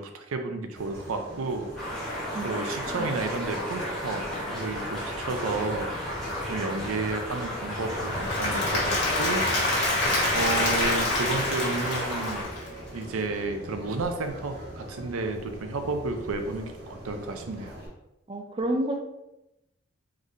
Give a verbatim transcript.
부탁해보는 게 좋을 것 같고, 뭐 시청이나 이런 데 붙여서 좀 연계하는 방법 어, 이제 그런 문화센터 같은 데도 좀 협업을 구해보는 게 어떨까 싶네요. 어, 그런 것